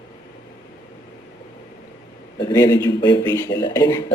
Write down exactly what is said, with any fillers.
Nagre-resume pa yung face nila. Ayun.